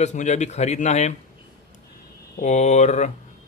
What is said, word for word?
बस मुझे अभी ख़रीदना है और